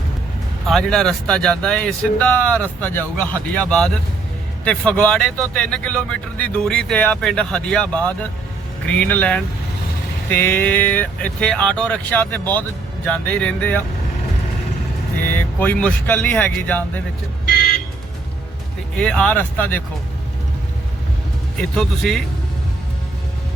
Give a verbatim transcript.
ਆ ਜਿਹੜਾ ਰਸਤਾ ਜਾਂਦਾ ਹੈ ਇਹ ਸਿੱਧਾ ਰਸਤਾ ਜਾਊਗਾ ਹਦੀਆਬਾਦ ਤੇ ਫਗਵਾੜੇ ਤੋਂ ਤਿੰਨ ਕਿਲੋਮੀਟਰ ਦੀ ਦੂਰੀ ਤੇ ਆ ਪਿੰਡ ਹਦੀਆਬਾਦ ਗ੍ਰੀਨਲੈਂਡ ਤੇ ਇੱਥੇ ਆਟੋ ਰਿਕਸ਼ਾ ਤੇ ਬਹੁਤ ਜਾਂਦੇ ਹੀ ਰਹਿੰਦੇ ਆ ਤੇ ਕੋਈ ਮੁਸ਼ਕਲ ਨਹੀਂ ਹੈਗੀ ਜਾਣ ਦੇ ਵਿੱਚ। ਤੇ ਇਹ ਆ ਰਸਤਾ ਦੇਖੋ, ਇੱਥੋਂ ਤੁਸੀਂ